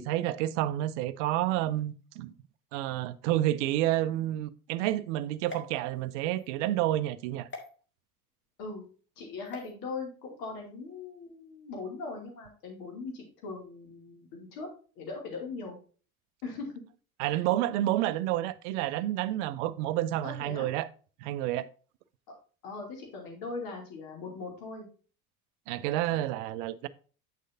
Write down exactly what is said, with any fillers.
Thấy là cái sân nó sẽ có, ờm, ờ, thường thì chị, ờm em thấy mình đi chơi phong trào thì mình sẽ, kiểu, đánh đôi nha chị nhỉ? Ừ, chị hay đánh đôi, cũng có đánh bốn rồi, nhưng mà đánh bốn thì chị thường đứng trước để đỡ phải đỡ nhiều. À, đánh bốn đó, đánh bốn là đánh đôi đó, ý là đánh đánh là mỗi mỗi bên sân là Ơ, thế hai à? người đó, hai người á. Ờ, ờ, thế chị tưởng đánh đôi là chỉ là một một thôi. À, cái đó là là đánh